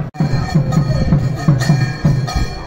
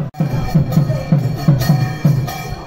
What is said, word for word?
(no speech)